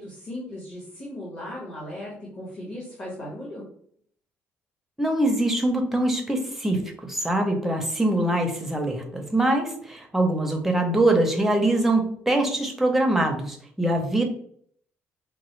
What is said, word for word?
Simples de simular um alerta e conferir se faz barulho? Não existe um botão específico, sabe, para simular esses alertas, mas algumas operadoras realizam testes programados e avi-